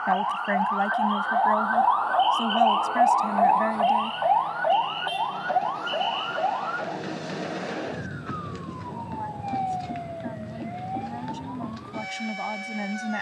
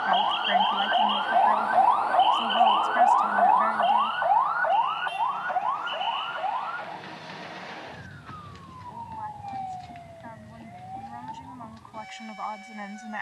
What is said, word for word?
felt frank liking of her girlhood, so well expressed to him that very day. Found one day, lounging among a collection of odds and ends in the